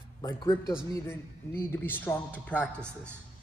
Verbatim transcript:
My grip doesn't need to, need to be strong to practice this.